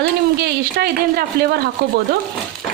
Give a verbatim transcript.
ಅದು ನಿಮಗೆ ಇಷ್ಟ ಇದೆ ಅಂದರೆ ಆ ಫ್ಲೇವರ್ ಹಾಕೋಬೋದು.